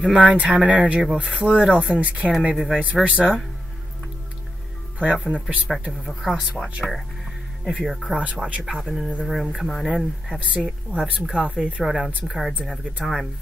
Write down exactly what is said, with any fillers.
The mind, time, and energy are both fluid. All things can and maybe vice versa. Play out from the perspective of a cross-watcher. If you're a cross-watcher popping into the room, come on in, have a seat, we'll have some coffee, throw down some cards, and have a good time.